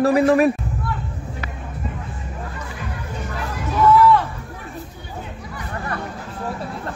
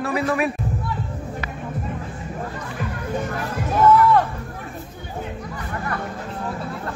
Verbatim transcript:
Numin, numin.